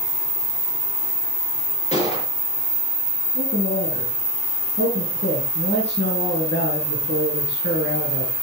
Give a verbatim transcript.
Open water. Open quick. And let's know all about it before it would stir out of our